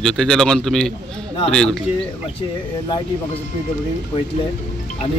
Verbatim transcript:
जो तेच्या लोकांनी तुम्ही कितें करतले? मातशे लायटी म्हाका पळयतले आनी